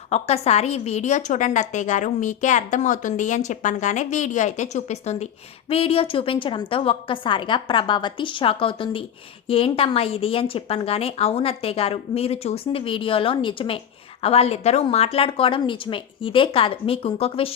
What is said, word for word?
ఒక్కసారి ఈ వీడియో చూడండి అత్తయ్య గారు, మీకే అర్థమవుతుంది అని చెప్పనగానే వీడియో అయితే చూపిస్తుంది. వీడియో చూపించడంతో ఒక్కసారిగా ప్రభావతి షాక్ అవుతుంది. ఏంటమ్మా ఇది అని చెప్పనగానే, అవును అత్తయ్య గారు, మీరు చూసింది వీడియోలో నిజమే, వాళ్ళిద్దరూ మాట్లాడుకోవడం నిజమే. ఇదే కాదు, మీకు ఇంకొక విషయం